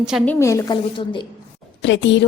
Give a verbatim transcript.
మేలు కలుగుతుంది. ప్రతిరోజు